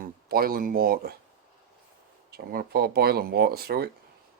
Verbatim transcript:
boiling water. So I'm going to pour boiling water through it.